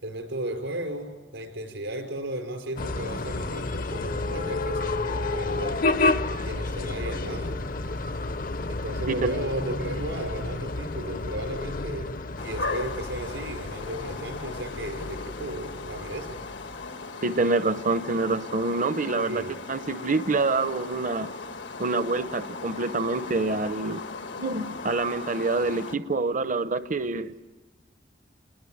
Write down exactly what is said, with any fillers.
El método de juego, la intensidad y todo lo demás siento que va a ser lo mismo por la reflexión que se están dando. Sí, Solo te- veo volviendo a ganar un título, probablemente, y espero que sea así, ganando una Champions, o sea que el equipo la merezca. sí, tenés razón, tenés razón. No, y la verdad que Hansi Flick le ha dado una, una vuelta completamente al, a la mentalidad del equipo. Ahora, la verdad que